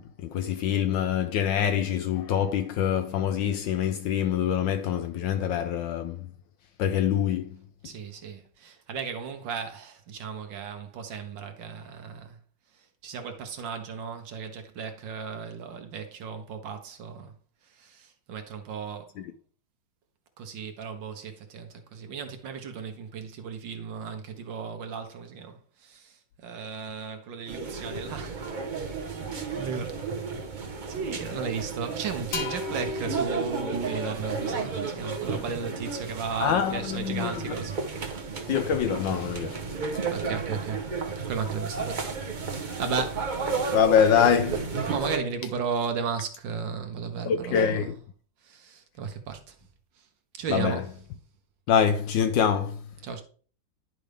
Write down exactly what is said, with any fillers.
in questi film generici su topic famosissimi, mainstream, dove lo mettono semplicemente per perché è lui. Sì, sì. Vabbè, che comunque diciamo che un po' sembra che ci sia quel personaggio, no? Cioè che Jack Black, il, il vecchio un po' pazzo, lo mettono un po' sì. così, però boh, sì, effettivamente è così. Quindi non ti è mai piaciuto nei, in quel tipo di film, anche tipo quell'altro, come si chiama? Uh, quello degli emozioni là. Sì, non l'hai visto? C'è un film Jack Black su Univer, come si chiama? Quello roba del tizio che va ah. sono i giganti, così. Sì, ho capito, no, non lo vedo. Ok, ok, ok. Quello anche l'ho visto. Vabbè. Vabbè, dai. No, magari mi recupero The Mask, vado a verlo. Ok. Da qualche parte. Ci vediamo. Vabbè. Dai, ci sentiamo. Ciao.